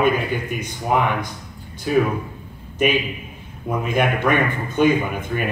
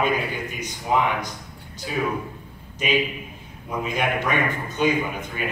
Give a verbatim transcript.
How are we going to get these swans to Dayton when we had to bring them from Cleveland, a three and a